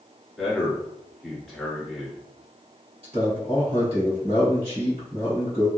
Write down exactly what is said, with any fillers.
Better, he interrogated. Stop all hunting of mountain sheep, mountain goat,